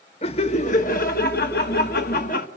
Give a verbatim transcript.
(no speech)